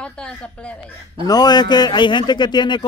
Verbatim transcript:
No, es que hay gente que tiene